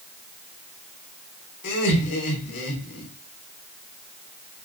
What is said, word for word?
(no speech)